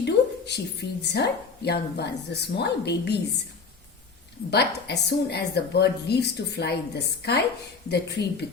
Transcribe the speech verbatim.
do? She feeds her young ones, the small babies. But as soon as the bird leaves to fly in the sky, the tree becomes